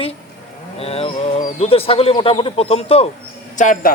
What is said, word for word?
দুধের ছাগলই মোটামুটি প্রথম তো চার দাঁত।